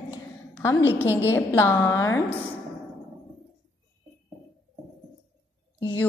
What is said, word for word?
हम लिखेंगे प्लांट्स